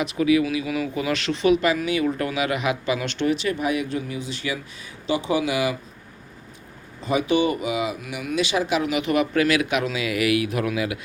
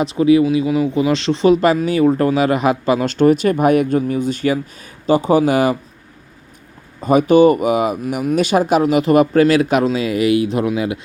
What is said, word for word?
কাজ করিয়ে উনি কোনো কোনো সুফল পাননি, উল্টো ওনার হাত পা নষ্ট হয়েছে। ভাই একজন মিউজিশিয়ান, তখন হয়তো নেশার কারণে অথবা প্রেমের কারণে এই ধরনের